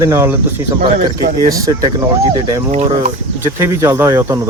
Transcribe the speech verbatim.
ਦੇ ਨਾਲ ਤੁਸੀਂ ਸੰਪਰਕ ਕਰਕੇ ਇਸ ਟੈਕਨੋਲੋਜੀ ਦੇ ਡੈਮੋ ਔਰ ਜਿੱਥੇ ਵੀ ਚੱਲਦਾ ਹੋਇਆ ਤੁਹਾਨੂੰ